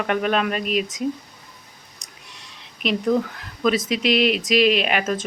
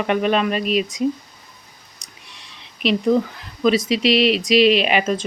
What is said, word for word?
সকালবেলা আমরা গিয়েছি, কিন্তু পরিস্থিতি যে এত